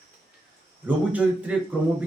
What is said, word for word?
রঘু চরিত্রে ক্রমবিকাশ